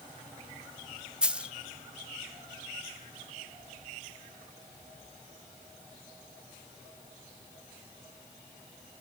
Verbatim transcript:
(no speech)